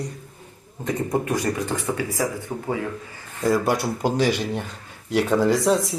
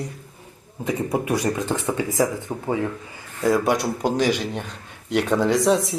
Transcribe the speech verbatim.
Такий потужний приток сто п'ятдесят літрів бою. Бачимо пониження є каналізації.